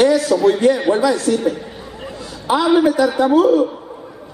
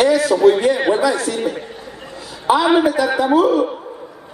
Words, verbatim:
Eso, muy bien, vuelva a decirme. Hábleme tartamudo.